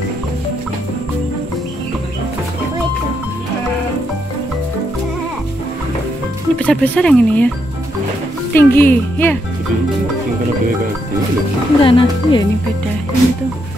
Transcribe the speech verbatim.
Ini besar-besar yang ini ya, tinggi ya. Enggak, nah ya ini beda ini tuh